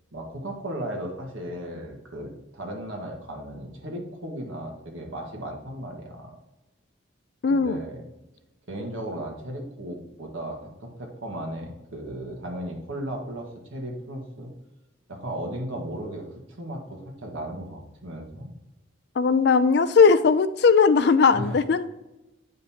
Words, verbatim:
막 코카콜라에도 사실 그 다른 나라에 가면 체리콕이나 되게 맛이 많단 말이야. 음, 근데 개인적으로 난 체리콕보다 닥터페퍼만의 그 당연히 콜라 플러스 체리 플러스 약간 어딘가 모르게 후추 맛도 살짝 나는 것 같으면서 아, 근데 음료수에서 후추만 나면 안 되는?